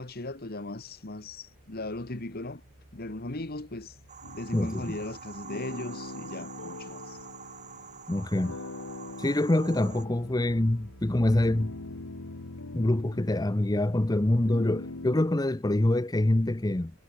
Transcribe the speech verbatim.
bachillerato ya más, más la- lo típico, ¿no? De algunos amigos, pues de vez en Lo cuando salir a típico. las casas de ellos y ya, no mucho más. Ok. Sí, yo creo que tampoco fue, fui como ese grupo que te amigueaba con todo el mundo. Yo, yo creo que uno del colegio ve que hay gente que